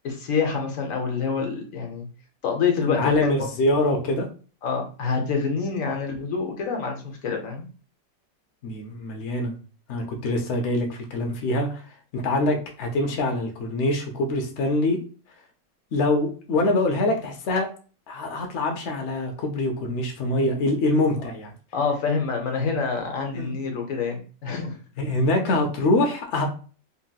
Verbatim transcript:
السياحة مثلا، أو اللي هو ال- يعني تقضية الوقت اللي أنا عالم ب- الزيارة وكده. اه هتغنيني عن الهدوء وكده، ما عنديش مشكلة، فاهم. دي مليانة. أنا كنت لسه جايلك في الكلام فيها. أنت عندك هتمشي على الكورنيش وكوبري ستانلي. لو وأنا بقولها لك تحسها ه- هطلع أمشي على كوبري وكورنيش في مية، إيه إيه الممتع يعني؟ اه فاهم، ما ما أنا هنا عندي النيل وكده يعني. هناك هتروح